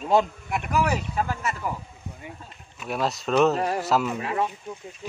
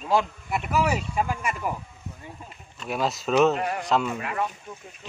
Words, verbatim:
Mon, nggak teko weh, sampai nggak teko. Oke Mas Bro, sam